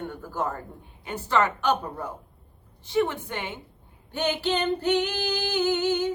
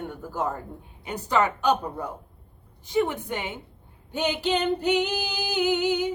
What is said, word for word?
of the garden and start up a row. She would sing, picking peas.